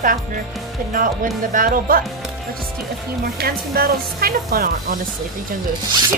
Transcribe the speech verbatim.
Fafnir could not win the battle, but let's just do a few more handsome battles. It's kind of fun, honestly, if you can do it.